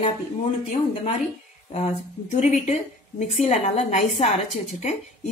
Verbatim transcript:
Pineapple மூணுத்தையும் இந்த மாதிரி துருவிட்டு மிக்சியில நல்லா நைஸா அரைச்சு வச்சிருக்கேன்.